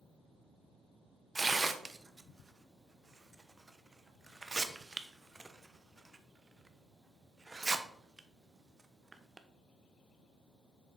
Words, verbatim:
(no speech)